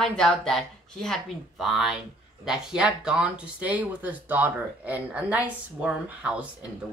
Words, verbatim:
Finds out that he had been fine, that he had gone to stay with his daughter in a nice warm house in the